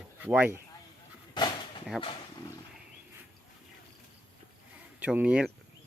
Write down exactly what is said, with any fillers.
ไวนะครับช่วงนี้